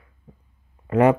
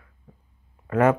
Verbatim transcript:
Lap